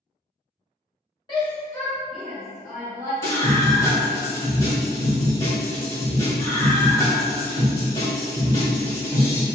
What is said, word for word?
Yes, I'd like to hear more.